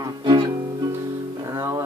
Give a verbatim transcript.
(no speech)